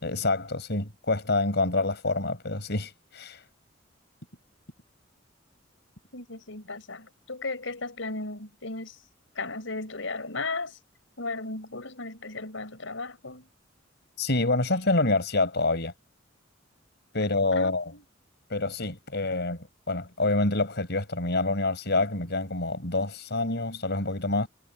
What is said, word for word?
Exacto, sí. Cuesta encontrar la forma, pero sí. Sí, sí, sí, pasa. ¿Tú qué, qué estás planeando? ¿Tienes ganas de estudiar algo más? ¿Tomar algún curso en especial para tu trabajo? Sí, bueno, yo estoy en la universidad todavía, Ah, pero, pero sí. Eh, bueno, obviamente el objetivo es terminar la universidad, que me quedan como dos años, tal vez un poquito más.